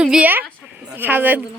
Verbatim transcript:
বিয়ে সাজাই